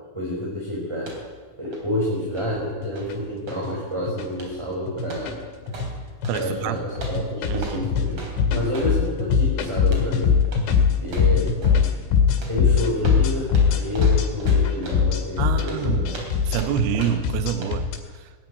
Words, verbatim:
coisa que eu deixei para depois misturar, já não fiz então mais próximo do saldo para para estudar. Mas eu ia ser muito tipo, sabe? Tem show do Rio, aí eu. Ah, você é do Rio, coisa boa.